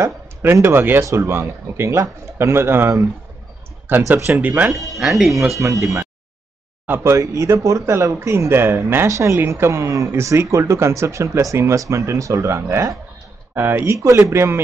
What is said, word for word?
ரெண்டு வகையா சொல்வாங்க ஓகேங்களா consumption demand and investment demand அப்போ இதை பொறுத்த அளவுக்கு இந்த national income is equal to consumption plus இன்வெஸ்ட்மெண்ட்னு சொல்றாங்க ஈக்குவலிபிரியம்